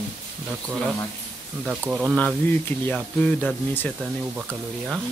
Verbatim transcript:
D'accord. On a vu qu'il y a peu d'admis cette année au baccalauréat.